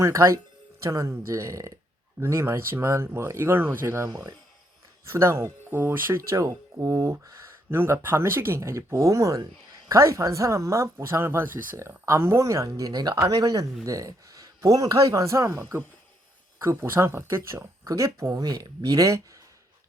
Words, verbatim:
가입 저는 이제 눈이 많지만 뭐 이걸로 제가 뭐 수당 얻고 실적 얻고 누군가 파멸시키는 게 아니지. 보험은 가입한 사람만 보상을 받을 수 있어요. 암보험이라는 게 내가 암에 걸렸는데 보험을 가입한 사람만 그, 그 보상을 받겠죠. 그게 보험이에요. 미래